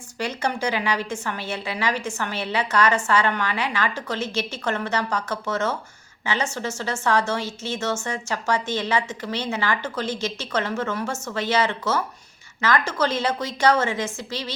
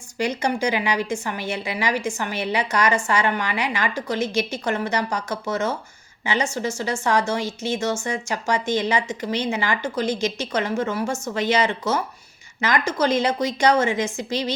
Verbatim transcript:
Welcome to Renna வீட்டு சமையல். ரென்னா வீட்டு சமையலில் கார சாரமான நாட்டுக்கோழி கெட்டி குழம்பு தான் பார்க்க போகிறோம். நல்லா சுட சுட சாதம், இட்லி, தோசை, சப்பாத்தி எல்லாத்துக்குமே இந்த நாட்டுக்கோழி கெட்டி குழம்பு ரொம்ப சுவையாக இருக்கும். நாட்டுக்கோழியில் குயிக்காக ஒரு ரெசிபி